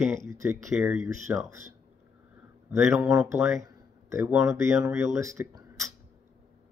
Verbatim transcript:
can't you take care of yourselves? They don't want to play. They want to be unrealistic.